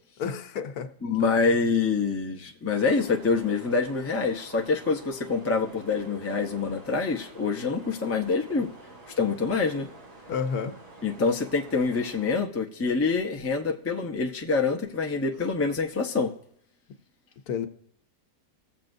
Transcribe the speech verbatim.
Mas, mas é isso, vai ter os mesmos dez mil reais. Só que as coisas que você comprava por dez mil reais um ano atrás, hoje já não custa mais dez mil. Custa muito mais, né? Aham. Então você tem que ter um investimento que ele renda pelo, ele te garanta que vai render pelo menos a inflação. Entendo.